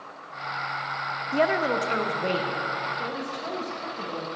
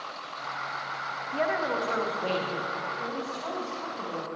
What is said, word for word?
The other little turtles waited, for it was so uncomfortable